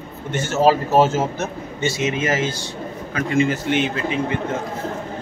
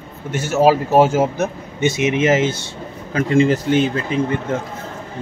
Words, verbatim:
So this is all because of the this area is continuously wetting with the